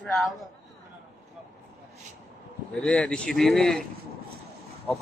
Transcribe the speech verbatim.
Jadi di sini ini